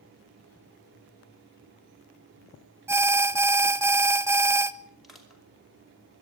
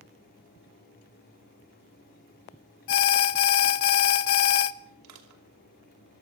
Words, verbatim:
(no speech)